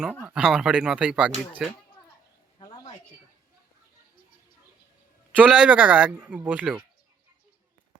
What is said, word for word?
আমার বাড়ির মাথায় পাক দিচ্ছে। চলে আসবে কাকা এক বসলেও।